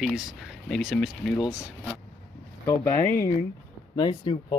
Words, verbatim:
Peas, maybe some Mister Noodles. Uh, Cobain, nice new pole.